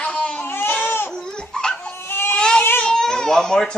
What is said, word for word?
And one more time.